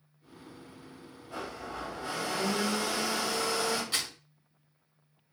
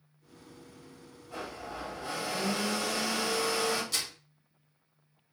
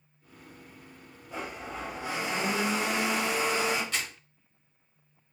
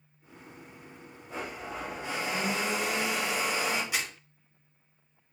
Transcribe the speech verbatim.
(no speech)